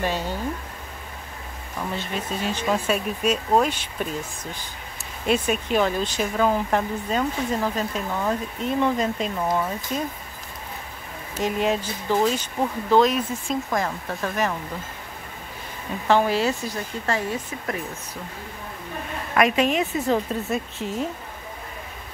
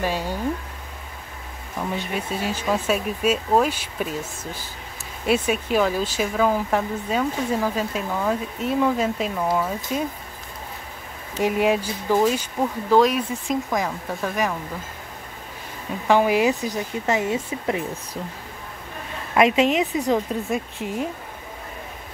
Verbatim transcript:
Bem, vamos ver se a gente consegue ver os preços. Esse aqui, olha, o Chevron tá duzentos e noventa e nove reais e noventa e nove centavos. Ele é de dois por dois reais e cinquenta centavos, tá vendo? Então esses aqui tá esse preço. Aí tem esses outros aqui,